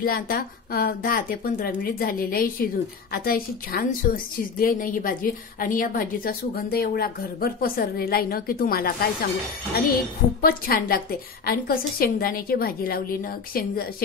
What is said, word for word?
आता दहा ते पंधरा मिनिट झालेले आहे शिजून. आता अशी छान शिजली आहे ना ही भाजी आणि या भाजीचा सुगंध एवढा घरभर पसरलेला आहे ना की तुम्हाला काय सांगू. आणि खूपच छान लागते. आणि कसं शेंगदाण्याची भाजी लावली ना शेंग